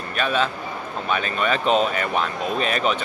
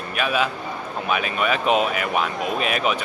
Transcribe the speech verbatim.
一啦，同埋另外一個誒環保嘅一個獎